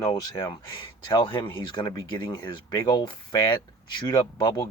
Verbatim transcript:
knows him. Tell him he's going to be getting his big old fat chewed up bubble